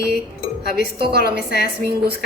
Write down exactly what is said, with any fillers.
Habis itu kalau misalnya seminggu sekali